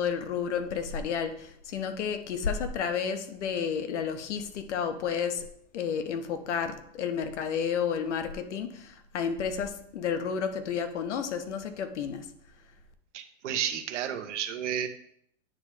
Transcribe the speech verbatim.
el rubro empresarial, sino que quizás a través de la logística o puedes eh, enfocar el mercadeo o el marketing a empresas del rubro que tú ya conoces. No sé qué opinas. Pues sí, claro, eso es